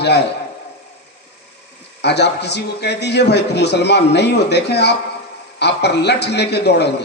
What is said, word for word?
जाए। आज आप किसी को कह दीजिए भाई तुम मुसलमान नहीं हो, देखें आप आप पर लठ लेके दौड़ेंगे।